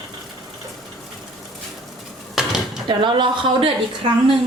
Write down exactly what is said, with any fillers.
เดี๋ยวเรารอเขาเดือดอีกครั้งหนึ่ง